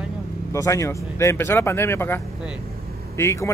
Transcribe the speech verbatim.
Dos años. Sí. ¿De empezó la pandemia para acá? Sí. ¿Y cómo